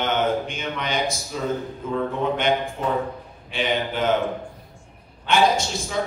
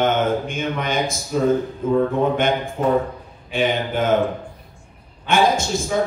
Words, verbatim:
Uh, me and my ex were, were going back and forth, and uh, I actually started